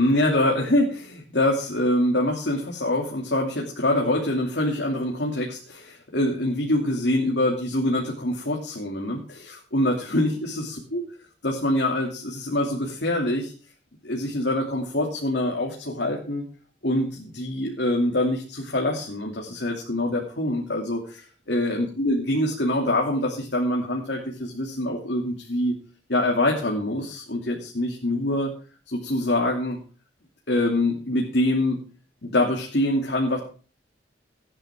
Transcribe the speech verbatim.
Ja, da das, ähm da machst du 'n Fass auf. Und zwar habe ich jetzt grade heute in 'nem völlig anderen Kontext, äh, 'n Video gesehen über die sogenannte Komfortzone, ne? Und natürlich ist es so, dass man ja als es ist immer so gefährlich, äh, sich in seiner Komfortzone aufzuhalten und die, ähm, dann nicht zu verlassen. Und das ist ja jetzt genau der Punkt. Also, äh, im Grunde ging es genau darum, dass ich dann mein handwerkliches Wissen auch irgendwie, ja, erweitern muss und jetzt nicht nur sozusagen, ähm, mit dem da bestehen kann, was